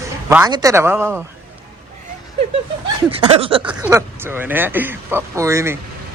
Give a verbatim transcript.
വാങ്ങിത്തരാ വാ വാ ചോനെ പപ്പുവിന്